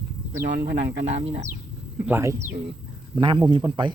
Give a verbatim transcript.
ก็นอนผนังกันน้ำนี่นะหลายน้ำบ่มีปนไป